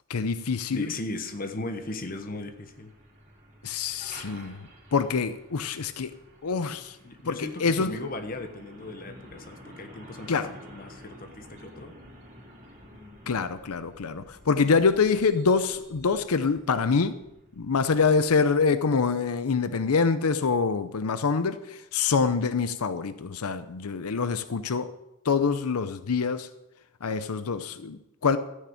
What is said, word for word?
Qué Sí, difícil. sí, es, es muy difícil, es muy difícil. Sí, porque, ush, es que, ush, Yo, yo porque siento que eso, conmigo varía dependiendo de la época, ¿sabes? Porque hay tiempos en los que claro, escucho más cierto artista que otro. claro, claro, claro. Porque ya yo te dije dos, dos que para mí, más allá de ser eh, como eh, independientes o pues más under, son de mis favoritos. O sea, yo los escucho todos los días a esos dos. ¿Cuál?